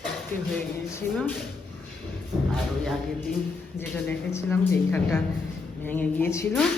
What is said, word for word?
হয়ে গিয়েছিল। আর ওই আগের দিন যেটা দেখেছিলাম যে এইখানটা ভেঙে গিয়েছিল,